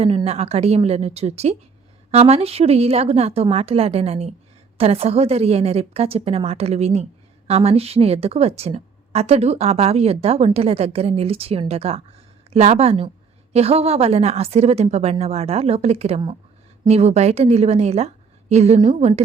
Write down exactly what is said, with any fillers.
నున్న ఆ కడియములను చూచి, ఆ మనుష్యుడు ఇలాగు నాతో మాట్లాడానని తన సహోదరి అయిన రిబ్కా చెప్పిన మాటలు విని ఆ మనుష్యుని యొద్దకు వచ్చెను. అతడు ఆ బావి యొద్ద ఒంటెల దగ్గర నిలిచి ఉండగా లాబాను, యెహోవా వలన ఆశీర్వదింపబడినవాడా, లోపలికి రమ్ము, నీవు బయట నిలువనేలా, ఇల్లును ఒంటె